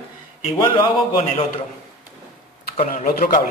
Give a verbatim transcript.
Igual lo hago con el otro, con el otro cable.